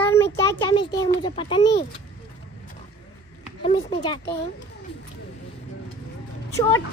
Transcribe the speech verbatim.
और में क्या क्या मिलते हैं मुझे पता नहीं। हम इसमें जाते हैं। छोट